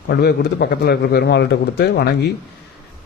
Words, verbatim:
கொண்டு போய் கொடுத்து பக்கத்தில் இருக்கிற பெருமாள்கிட்ட கொடுத்து வணங்கி